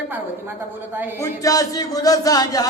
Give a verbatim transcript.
पार्वती माता बोलत आहे. उच्चाशी गुज सांजा